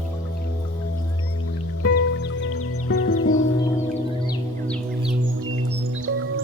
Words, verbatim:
(no speech)